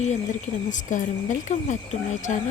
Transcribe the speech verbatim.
అందరికీ నమస్కారం. Welcome back to my channel.